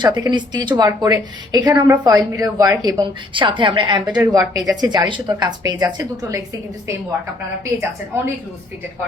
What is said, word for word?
সাথে এখানে stitch work করে এখানে আমরা ফয়েল মিরর ওয়ার্ক এবং সাথে আমরা এমব্রয়ডারি ওয়ার্ক পেয়ে যাচ্ছি, জারি সুতোর কাজ পেয়ে যাচ্ছে। দুটো লেগসে কিন্তু সেম ওয়ার্ক আপনারা পেয়ে যাচ্ছেন, অনেক লুজ ফিটেড।